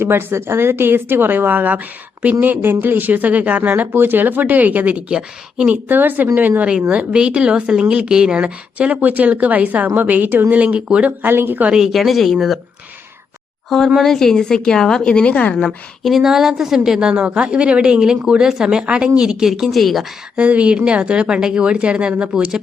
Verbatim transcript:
Buds അതായത് taste കുറവാകാം, പിന്നെ dental issues ഒക്കെ കാരണമാണ് പൂച്ചകൾ ഫുഡ് കഴിക്കാതിരിക്കുക. ഇനി തേർഡ് സിംറ്റം എന്ന് പറയുന്നത് വെയിറ്റ് ലോസ് അല്ലെങ്കിൽ ഗെയിൻ ആണ്. ചില പൂച്ചകൾക്ക് വയസ്സാകുമ്പോൾ വെയിറ്റ് ഒന്നില്ലെങ്കിൽ കൂടും അല്ലെങ്കിൽ കുറയുകയാണ് ചെയ്യുന്നത്. ഹോർമോണൽ ചേഞ്ചസ് ഒക്കെ ആവാം ഇതിന് കാരണം. ഇനി നാലാമത്തെ സിംറ്റം എന്താണെന്ന് നോക്കാം. ഇവരെവിടെയെങ്കിലും കൂടുതൽ സമയം അടങ്ങിയിരിക്കുകയായിരിക്കും ചെയ്യുക. അതായത് വീടിന്റെ അകത്തൂടെ പണ്ടൊക്കെ ഓടിച്ചാടി നടന്ന പൂച്ച